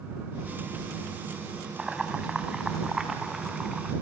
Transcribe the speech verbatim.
(no speech)